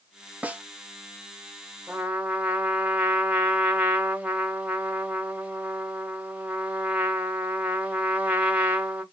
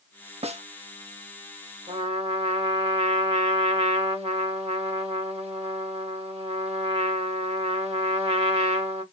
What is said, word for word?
(no speech)